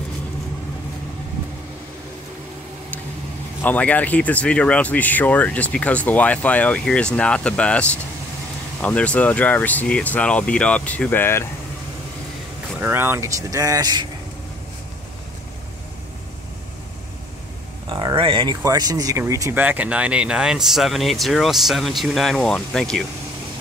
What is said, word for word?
Um, I gotta keep this video relatively short just because the Wi-Fi out here is not the best. Um, there's the driver's seat, it's not all beat up too bad. Coming around, get you the dash. Alright, any questions, you can reach me back at nine eight nine, seven eight zero, seven two nine one. Thank you.